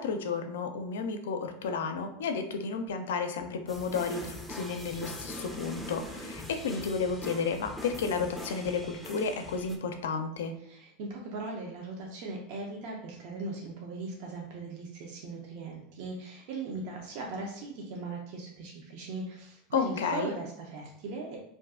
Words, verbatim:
L'altro giorno un mio amico ortolano mi ha detto di non piantare sempre i pomodori tutti nel nello stesso punto e quindi ti volevo chiedere, ma perché la rotazione delle culture è così importante? In poche parole, la rotazione evita che il terreno si impoverisca sempre degli stessi nutrienti e limita sia parassiti che malattie specifici, così il Ok, suolo resta fertile